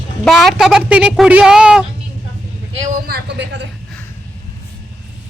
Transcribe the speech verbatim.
ಬಾಟ್ಕ ಬರ್ತೀನಿ ಕುಡಿಯೋ. ಏ ಹೋಗ್ ಮಾಡ್ಕೋಬೇಕಾದ್ರೆ